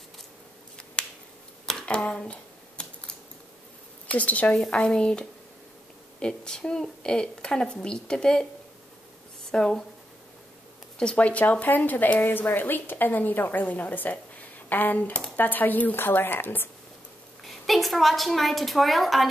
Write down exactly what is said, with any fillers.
And just to show you, I made it too, it kind of leaked a bit. So just white gel pen to the areas where it leaked, and then you don't really notice it. And that's how you color hands. Thanks for watching my tutorial on